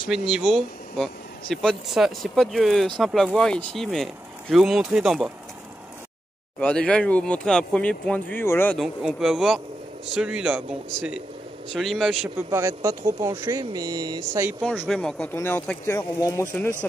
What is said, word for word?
de niveau, bon, c'est pas ça, c'est pas de simple à voir ici, mais je vais vous montrer d'en bas. Alors déjà, je vais vous montrer un premier point de vue. Voilà, donc on peut avoir celui-là. Bon, c'est sur l'image, ça peut paraître pas trop penché, mais ça y penche vraiment. Quand on est en tracteur ou en moissonneuse, ça